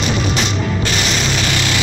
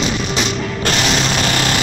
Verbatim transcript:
(no speech)